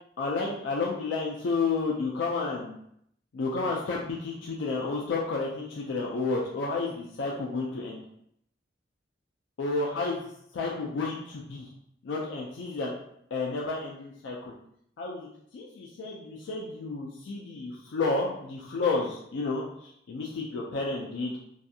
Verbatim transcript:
along along the line, so they come and they come and stop beating children or stop correcting children or what? Or how is the cycle going to end? Or how is cycle going to be? Not end. Since it's a never ending cycle. How is it? Since you said you said you see the flaw, the flaws, you know, the mistake your parent did,